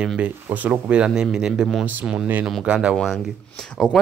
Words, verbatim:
emirembe, osobola okubeera n'emirembe mu nsi munno eno muganda wange.